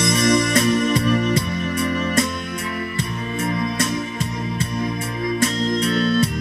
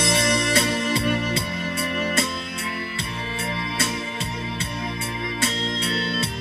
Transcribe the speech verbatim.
(no speech)